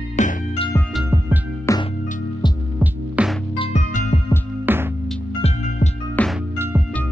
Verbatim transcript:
(no speech)